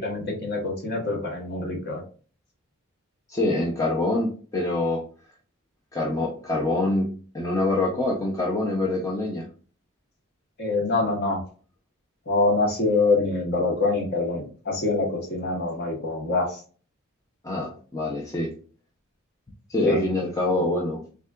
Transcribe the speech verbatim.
Realmente aquí en la cocina, pero también muy rico. Sí, en carbón, pero carmo- carbón en una barbacoa con carbón en vez de con leña. Eh, no, no, no. No, no ha sido ni en barbacoa ni en carbón. Ha sido en la cocina normal, con gas. Ah, vale, sí. Sí, al fin Sí. y al cabo, bueno.